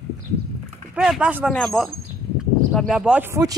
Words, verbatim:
Pedaço da minha bola. Da minha bola de fute.